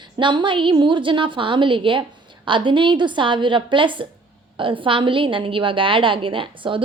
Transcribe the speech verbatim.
ನಮ್ಮ ಈ ಮೂರು ಜನ ಫ್ಯಾಮಿಲಿಗೆ ಹದಿನೈದು ಸಾವಿರ ಪ್ಲಸ್ ಫ್ಯಾಮಿಲಿ ನನಗಿವಾಗ ಆ್ಯಡ್ ಆಗಿದೆ. ಸೊ ಅದು